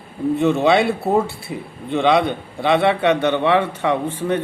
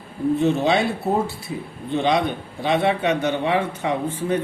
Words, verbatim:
जो royal court थे, जो राज राजा का दरबार था, उसमें